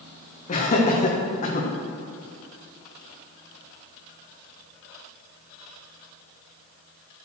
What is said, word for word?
(no speech)